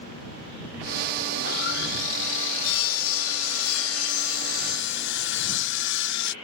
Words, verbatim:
(no speech)